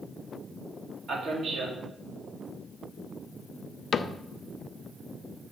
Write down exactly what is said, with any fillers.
Attention.